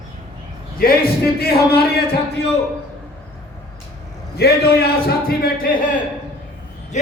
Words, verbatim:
ये स्थिति हमारी है साथियों। ये जो यहाँ साथी बैठे हैं,